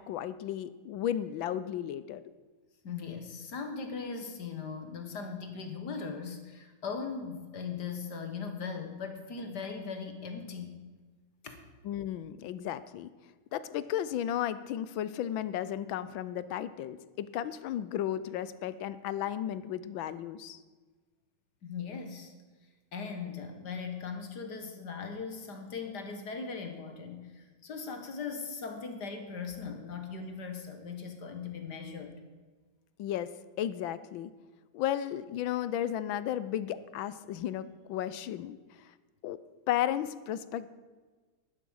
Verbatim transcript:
quietly win loudly later. Yes, some degrees, you know, them- some degree holders own uh, this, uh, you know, well, but feel very, very empty. Mm, exactly. That's because, you know, I think fulfillment doesn't come from the titles. It comes from growth, respect, and alignment with values. Yes. And uh, when it comes to this values, something that is very, very important. So success is something very personal, not universal, which is going to be measured. Yes, exactly. Well, you know, there's another big ass, you know, question. Parents' perspective.